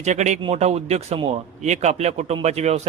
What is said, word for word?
त्याच्याकडे एक मोठा उद्योग समूह, एक आपल्या कुटुंबाचे व्यवसाय